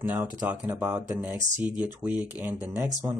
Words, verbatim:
now to talking about the next C D tweak, and the next one